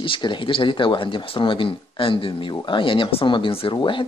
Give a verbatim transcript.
الاشكال حيتاش هادي تا هو عندي محصور ما بين واحد دومي و واحد، يعني محصور ما بين صفر و واحد،